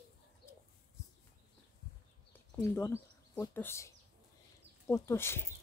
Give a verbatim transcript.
Kung doon, putos. Putos.